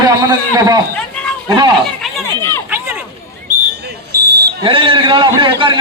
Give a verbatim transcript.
இடையில இருக்கிறாள் அப்படியே உட்காருங்க.